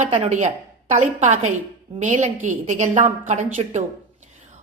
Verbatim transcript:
தன்னுடைய தலைப்பாகை மேலங்கி இதையெல்லாம் கடன் சுட்டு